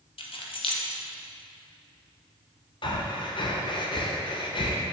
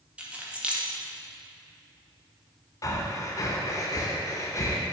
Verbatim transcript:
(no speech)